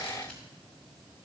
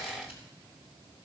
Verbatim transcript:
(no speech)